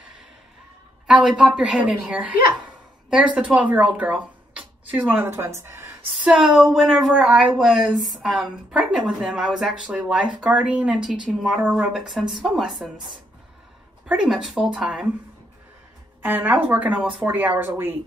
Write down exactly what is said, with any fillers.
Allie, pop your head in here. Yeah. There's the twelve-year-old girl. She's one of the twins. So whenever I was um, pregnant with them, I was actually lifeguarding and teaching water aerobics and swim lessons pretty much full time. And I was working almost forty hours a week.